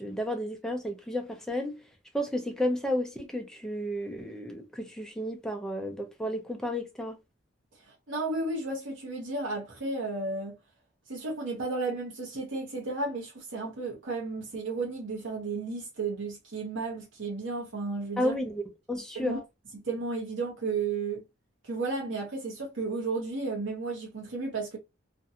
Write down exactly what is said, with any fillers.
de- d'avoir des expériences avec plusieurs personnes. Je pense que c'est comme ça aussi que tu, que tu finis par euh, bah, pouvoir les comparer, et cetera. Non, oui, oui, je vois ce que tu veux dire. Après, euh, c'est sûr qu'on n'est pas dans la même société, et cetera. Mais je trouve que c'est un peu, quand même, c'est ironique de faire des listes de ce qui est mal ou ce qui est bien. Enfin, je veux Ah dire, oui, bien sûr. tellement- c'est tellement évident que, que voilà. Mais après, c'est sûr qu'aujourd'hui, euh, même moi, j'y contribue parce que